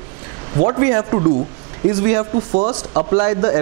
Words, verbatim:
What we have to do is we have to first apply the